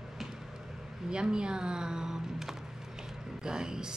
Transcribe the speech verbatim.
Yum yum. Guys,